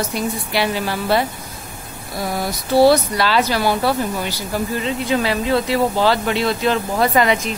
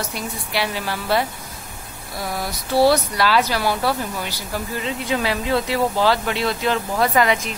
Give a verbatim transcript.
things can remember uh, stores large amount of information. Computer की जो memory होती है वो बहुत बड़ी होती है और बहुत सारा चीज़